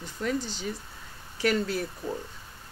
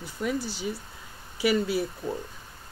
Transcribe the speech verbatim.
different digits can be a chord.